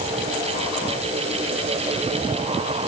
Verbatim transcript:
(no speech)